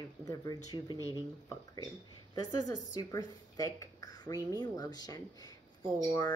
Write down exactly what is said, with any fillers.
the Rejuvenating Foot Cream. This is a super thick, creamy lotion for